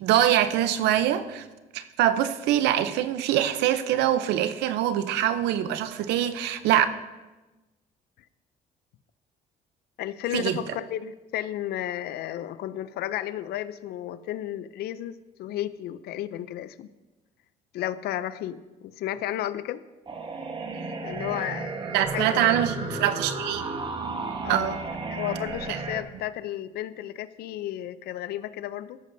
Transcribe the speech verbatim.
ضايع كده شوية. فبصي لا، الفيلم فيه احساس كده، وفي الاخر هو بيتحول يبقى شخص تاني. لا، الفيلم ده جدا. فكرني بفيلم آه، كنت متفرجة عليه من قريب اسمه ten reasons to hate you تقريبا كده اسمه، لو تعرفيه. سمعتي عنه قبل كده؟ اللي هو لا، حاجة سمعت عنه، مش زي متفرجتش عليه. اه اه. هو برضو الشخصية بتاعت البنت اللي كانت فيه كانت غريبة كده برضو.